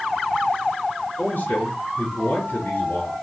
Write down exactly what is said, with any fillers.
Homestead is like to these walks.